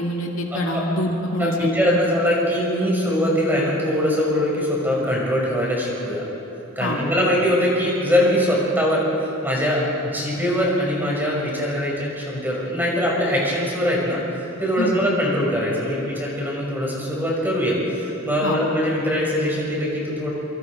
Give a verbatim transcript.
म्हणजे ते हां, तणाव दूर आता होण्यासाठी. विचार असा झाला, की मी सुरुवातीला आहे ना, थोडंसं बोललो, की स्वतःवर कंट्रोल ठेवायला शिकूया. कारण की हां, मला माहिती होतं, की जर मी स्वतःवर, माझ्या जिभेवर आणि माझ्या विचार करायच्या क्षमतेवर, नाहीतर आपल्या ॲक्शन्सवर आहेत ना, ते थोडंसं हं, मला कंट्रोल करायचं. मी एक विचार केला, मग थोडंसं सुरुवात करूया. मग हां, मला माझ्या मित्राने सजेशन दिलं, की तू थोडं